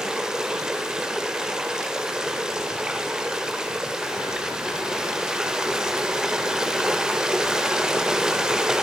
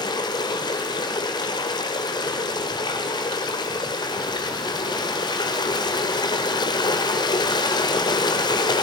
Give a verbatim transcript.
(no speech)